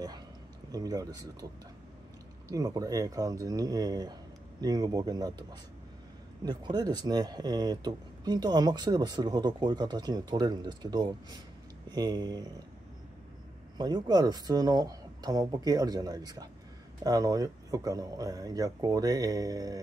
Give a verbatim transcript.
エミラーレスで撮って、今これ、えー、完全に、えー、リングボケになってます。でこれですね、えーと、ピントを甘くすればするほどこういう形に撮れるんですけど、えーまあ、よくある普通の玉ボケあるじゃないですか。あのよくあの、えー、逆光で、えー